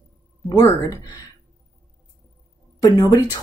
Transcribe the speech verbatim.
word, but nobody